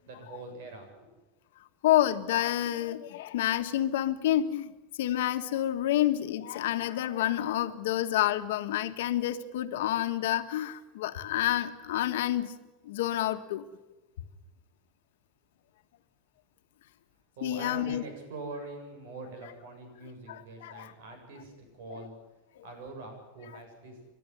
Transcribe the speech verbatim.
that whole era. Oh, the Smashing Pumpkin, Simasu Dreams. It's another one of those albums I can just put on the on, on and zone out to. Oh, I have been Siamese. exploring more electronic music. There's an artist called Aurora who has this